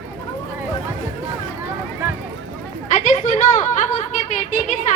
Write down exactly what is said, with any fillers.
अजय सुनो, अब उसके बेटी के साथ